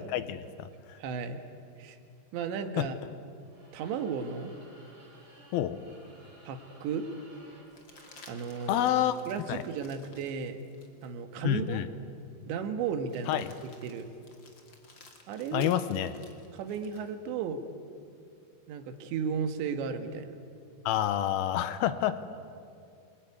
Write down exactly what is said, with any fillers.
書いてるんですか？はい。まあなんか卵のパック、あのあプラスチックじゃなくて、はい、あの紙の段ボールみたいなのが売ってる、はい、あれありますね。壁に貼るとなんか吸音性があるみたいな。ああ